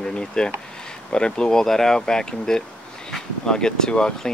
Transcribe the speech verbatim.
underneath there. But I blew all that out, vacuumed it, and I'll get to uh, clean